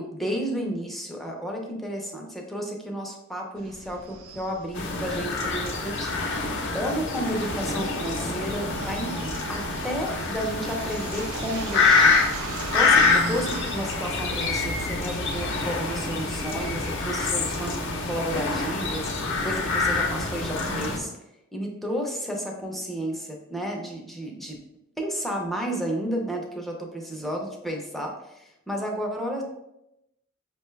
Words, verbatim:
Desde o início, ah, olha que interessante, você trouxe aqui o nosso papo inicial que eu que eu abri para a gente refletir. Olha como a educação financeira está em tudo, até da gente aprender como investir. Então, assim, eu trouxe uma situação para você que você me ajudou com algumas soluções, você trouxe soluções colaborativas, coisa que você já passou e já fez, e me trouxe essa consciência, né, de, de, de pensar mais ainda, né, do que eu já estou precisando de pensar. Mas agora, olha